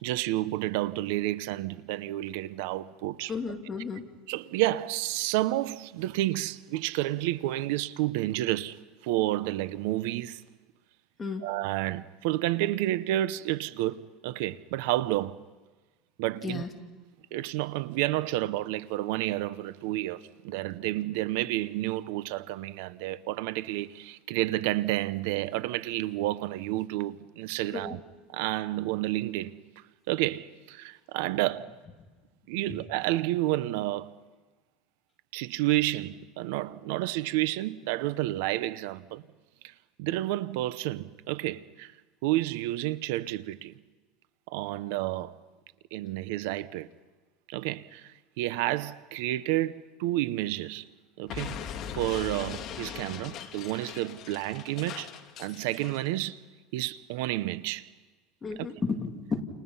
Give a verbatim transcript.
just you put it out the lyrics and then you will get the outputs from the music. Mm-hmm. So yeah, some of the things which currently going is too dangerous for the like movies, Mm. and for the content creators it's good, okay, but how long? But in, Yes. it's not, we are not sure about like for one year or for two years, there they, there may be new tools are coming and they automatically create the content, they automatically work on a YouTube, Instagram, Mm. and on the LinkedIn, okay. And uh, you, I'll give you one uh, situation, uh, not not a situation, that was the live example. There are one person, okay, who is using ChatGPT on uh, in his iPad, okay. He has created two images, okay, for uh, his camera. The one is the blank image and second one is his own image, Mm-hmm. okay.